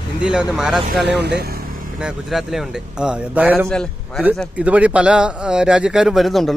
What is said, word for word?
ഹിന്ദിയിലെ വന്ന് മഹാരാഷ്ട്രയിലെ ഉണ്ട്, പിന്നെ ഗുജറാത്തിലെ ഉണ്ട്. ഇതുവഴി പല രാജ്യക്കാരും വരുന്നുണ്ടല്ലോ.